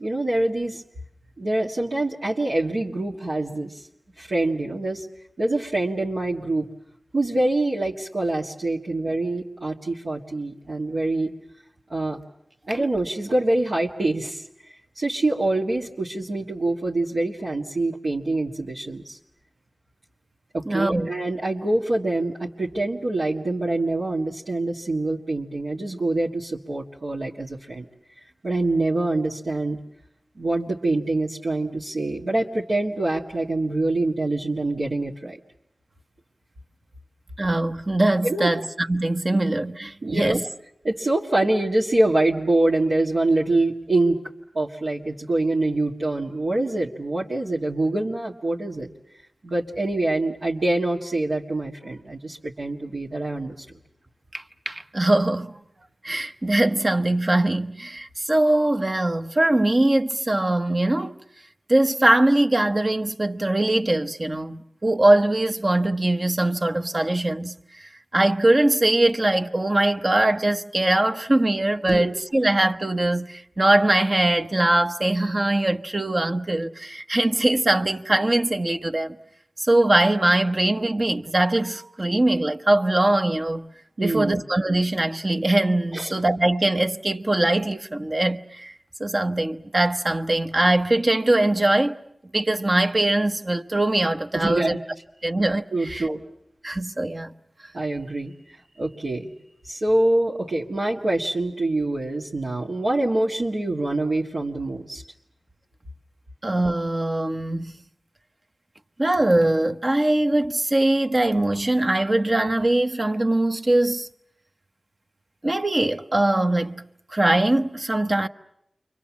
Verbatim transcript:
You know, there are these, there are sometimes, I think every group has this friend, you know, there's, there's a friend in my group who's very like scholastic and very arty-farty and very, uh, I don't know, she's got very high tastes. So she always pushes me to go for these very fancy painting exhibitions. Okay, Um, and I go for them. I pretend to like them, but I never understand a single painting. I just go there to support her, like as a friend. But I never understand what the painting is trying to say. But I pretend to act like I'm really intelligent and getting it right. oh, that's You know, that's something similar. you know, Yes. it's so funny. You just see a whiteboard and there's one little ink of like it's going in a U-turn. What is it? What is it? A Google map? What is it? But anyway, I, I dare not say that to my friend. I just pretend to be that I understood. Oh, that's something funny. So, well, for me, it's um, you know, this family gatherings with the relatives, you know, who always want to give you some sort of suggestions. I couldn't say it like, oh my God, just get out from here, but still I have to just nod my head, laugh, say, haha, you're true, uncle, and say something convincingly to them. So while my brain will be exactly screaming, like, how long, you know, before this Hmm. conversation actually ends so that I can escape politely from there. So something that's something I pretend to enjoy because my parents will throw me out of the house if I Yeah, don't enjoy. true, true. So yeah. I agree. Okay. So, okay, my question to you is now, what emotion do you run away from the most? Um well, I would say the emotion I would run away from the most is maybe uh, like crying sometimes.